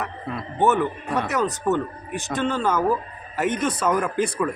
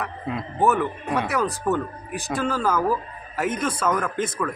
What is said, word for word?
ಬೋಲು ಮತ್ತೆ ಒಂದು ಸ್ಪೂನು ಇಷ್ಟನ್ನು ನಾವು ಐದು ಸಾವಿರ ಪೀಸ್ಗಳು